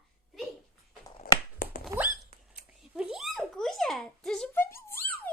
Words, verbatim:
Три. Блин, Кузя, ты же победил!